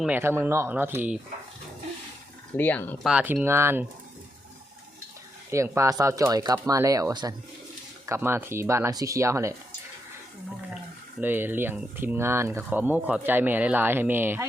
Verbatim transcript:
แม่ทางเมืองนอกเนาะที่เลี้ยงปลาทีมงานเลี้ยงปลาสาวจ่อยกลับมาแล้วสันกลับมาที่บ้านหลังสีเขียวเขาแหละเลยเลี้ยงทีมงานก็ขอมุกขอบใจแม่หลายๆให้แม่